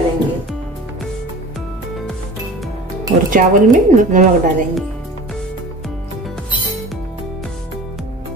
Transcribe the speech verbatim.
डालेंगे और चावल में नमक डालेंगे।